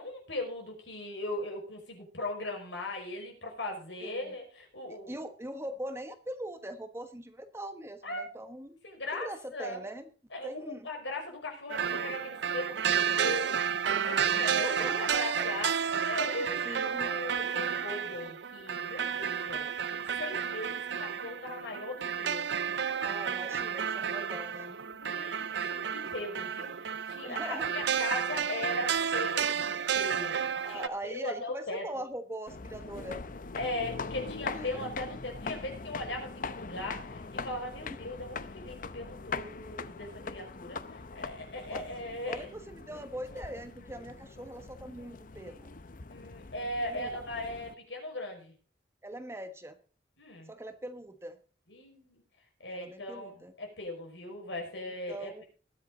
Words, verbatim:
um peludo que eu, eu consigo programar ele pra fazer. O... E, e, o, e o robô nem é peludo, é robô assim, de metal mesmo, é, né? Então, sem graça. Que graça tem, né? É, tem... A graça do cachorro Aí começou com a robô aspiradora. É, porque tinha pelo até no teto. Tinha vezes que eu olhava assim pro lugar e falava, meu Deus, eu vou ter que ver esse pelo todo dessa criatura. É, é, é... Olha, você me deu uma boa ideia, hein? Porque a minha cachorra, ela solta muito pelo. É, ela é pequena ou grande? Ela é média, hum. só que ela é peluda. É, ela então, é, é pelo, viu? Vai ser... Então... É...